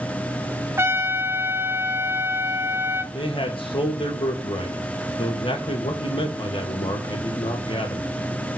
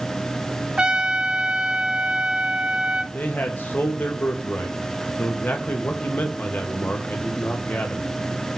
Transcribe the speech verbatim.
They had sold their birthright. So exactly what he meant by that remark, I did not gather.